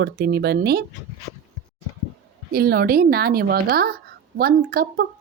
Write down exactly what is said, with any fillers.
ಕೊಡ್ತೀನಿ ಬನ್ನಿ. ಇಲ್ಲಿ ನೋಡಿ, ನಾನಿವಾಗ ಒಂದು ಕಪ್